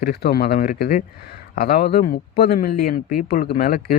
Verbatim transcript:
கிறிஸ்துவ மதம் இருக்குது. அதாவது முப்பது மில்லியன் பீப்புளுக்கு மேலே